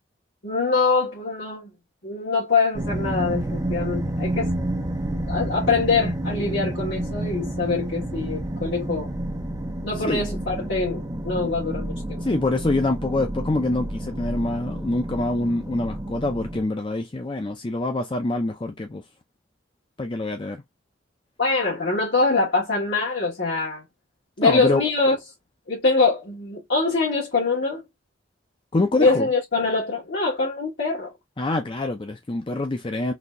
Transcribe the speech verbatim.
No, pues no, no puedes hacer nada definitivamente. Hay que s- a- aprender a lidiar con eso y saber que si el conejo no pone de Sí, su parte, no va a durar mucho tiempo. sí, por eso yo tampoco después como que no quise tener más, nunca más un- una mascota, porque en verdad dije, bueno, si lo va a pasar mal, mejor que pues, ¿para qué lo voy a tener? Bueno, pero no todos la pasan mal, o sea, de No, los pero míos, yo tengo mm, once años con uno, con un diez conejo. años con el otro. No, con un perro. Ah, claro, pero es que un perro es diferente.